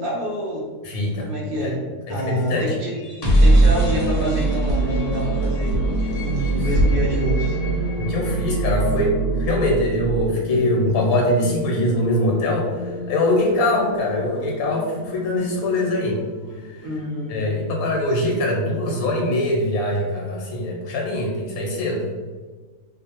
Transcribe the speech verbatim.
Sabe, ô, Fica. como é que é? Fica Ah, tem distante. que, tem que tirar um dia pra fazer, então, pra não dar pra fazer no mesmo dia de outros. O que eu fiz, cara, foi realmente, eu fiquei um pacote de cinco dias no mesmo hotel. Aí eu aluguei carro, cara. Eu aluguei carro, fui dando esses rolês aí. Hum, É, e pra Paragogi, cara, duas horas e meia de viagem, cara. Assim, é puxadinho, tem que sair cedo.